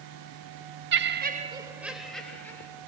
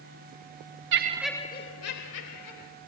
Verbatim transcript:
(no speech)